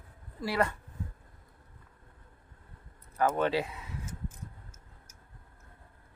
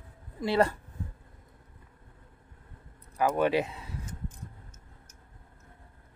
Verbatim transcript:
inilah cover dia.